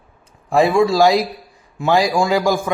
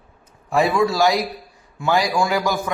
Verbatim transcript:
I would like my honorable friend